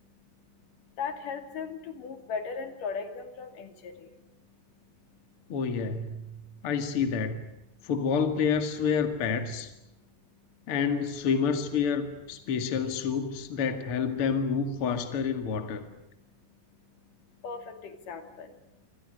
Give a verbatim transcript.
That helps them to move better and protect them from injury. Oh, yeah, I see that. Football players wear pads and swimmers wear special suits that help them move faster in water. Perfect example.